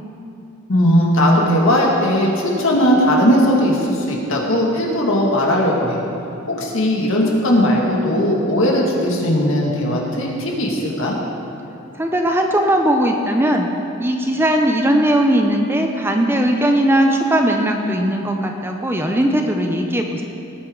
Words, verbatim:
음, 나도 대화할 때 출처나 다른 해석이 있을 수 있다고 일부러 말하려고 해. 혹시 이런 습관 말고도 오해를 줄일 수 있는 대화 팁, 팁이 있을까? 상대가 한쪽만 보고 있다면 이 기사에는 이런 내용이 있는데 반대 의견이나 추가 맥락도 있는 것 같다고 열린 태도로 얘기해 보세요.